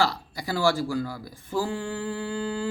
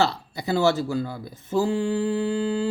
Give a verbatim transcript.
এখানে ওয়াজিব গুণ হবে। সুম